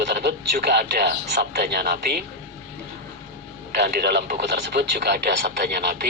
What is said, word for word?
tersebut juga ada sabdanya Nabi, dan di dalam buku tersebut juga ada sabdanya Nabi.